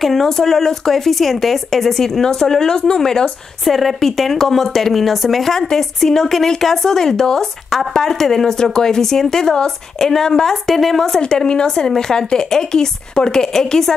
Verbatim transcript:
que no solo los coeficientes, es decir, no solo los números, se repiten como términos semejantes, sino que en el caso del dos, aparte de nuestro coeficiente dos, en ambas tenemos el término semejante x, porque x al